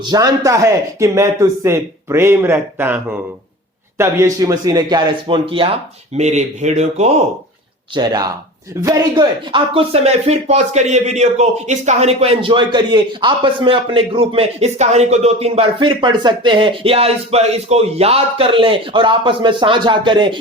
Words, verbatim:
जानता है कि मैं तुझसे प्रेम रखता हूं। तब यीशु मसीह ने क्या रेस्पॉन्ड किया? मेरे भेड़ों को चरा। Very good. आप कुछ समय फिर पॉज करिए वीडियो को, इस कहानी को एंजॉय करिए, आपस में अपने ग्रुप में इस कहानी को दो तीन बार फिर पढ़ सकते हैं या इस पर इसको याद कर लें और आपस में साझा करें।